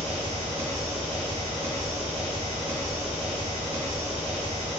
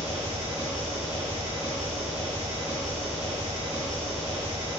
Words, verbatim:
(no speech)